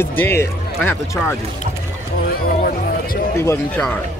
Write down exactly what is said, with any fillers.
It's dead. I have to charge it. Oh, it wasn't uh, charged? He wasn't charged.